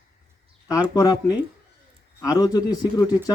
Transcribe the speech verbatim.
তারপর আপনি আরও যদি সিকিউরিটি